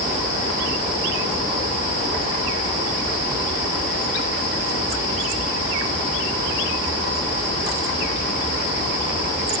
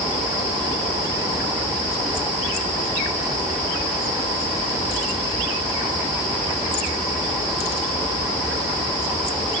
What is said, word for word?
(no speech)